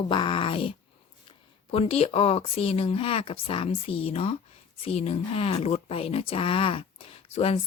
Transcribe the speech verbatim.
บ่ายผลที่ออกสี่หนึ่งห้ากับสามสี่เนาะสี่หนึ่งห้าลดไปนะจ้าส่วน